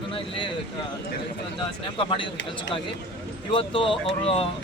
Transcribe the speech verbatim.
ಇಲ್ಲಿ ನೇಮಕ ಮಾಡಿದ್ರು ಕೆಲಸಕ್ಕಾಗಿ. ಇವತ್ತು ಅವರು